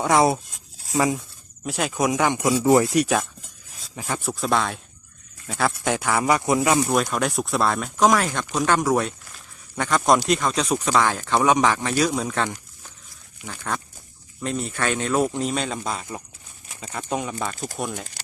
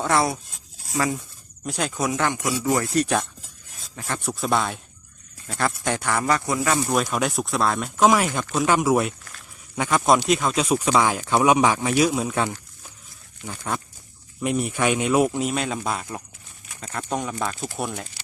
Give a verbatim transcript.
เรามันไม่ใช่คนร่ำคนรวยที่จะนะครับสุขสบายนะครับแต่ถามว่าคนร่ำรวยเขาได้สุขสบายไหมก็ไม่ครับคนร่ำรวยนะครับก่อนที่เขาจะสุขสบายเขาลำบากมาเยอะเหมือนกันนะครับไม่มีใครในโลกนี้ไม่ลำบากหรอกนะครับต้องลำบากทุกคนแหละ